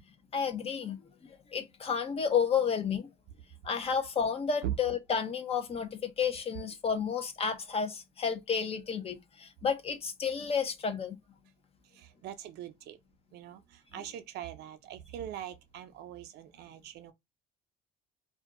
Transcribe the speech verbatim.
I agree. It can't be overwhelming. I have found that uh, turning off notifications for most apps has helped a little bit, but it's still a struggle. That's a good tip. You know, I should try that. I feel like I'm always on edge, you know.